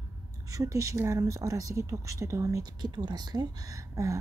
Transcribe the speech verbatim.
shu teshiklarimiz orasiga to'qishda davom etib ketaverasizlar.